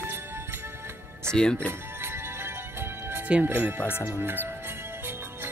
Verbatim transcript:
Siempre, siempre me pasa lo mismo.